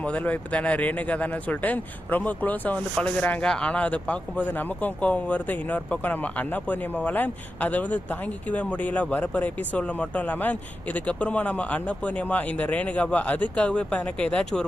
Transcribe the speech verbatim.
முதல் வைப்பு தானே, ரேணுகா தானே சொல்லிட்டு ரொம்ப க்ளோஸாக வந்து பழகுறாங்க. ஆனால் அதை பார்க்கும்போது நமக்கும் கோபம் வருது. இன்னொரு பக்கம் நம்ம அன்னபூர்ணிமாவால் அதை வந்து தாங்கிக்கவே முடியல. வரப்போகிற எபிசோடில் மட்டும் இல்லாமல் இதுக்கப்புறமா நம்ம அன்னபூர்ணிமா இந்த ரேணுகாவை அதுக்காகவே இப்போ எனக்கு ஏதாச்சும் ஒரு